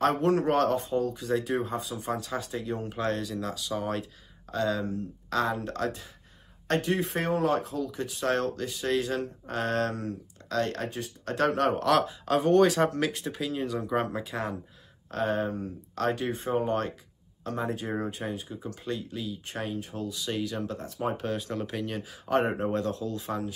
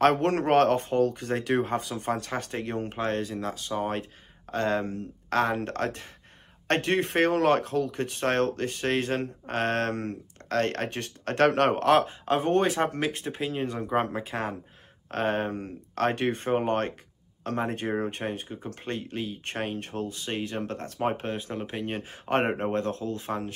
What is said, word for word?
I wouldn't write off Hull because they do have some fantastic young players in that side. Um, and I, I do feel like Hull could stay up this season. Um, I, I just, I don't know. I, I've always had mixed opinions on Grant McCann. Um, I do feel like a managerial change could completely change Hull's season, but that's my personal opinion. I don't know whether Hull fans